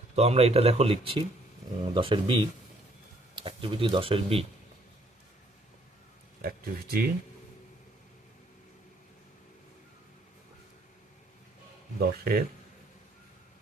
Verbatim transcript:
তো আমরা এটা দেখো লিখছি দশের বি, অ্যাক্টিভিটি দশের বি, অ্যাক্টিভিটি দশের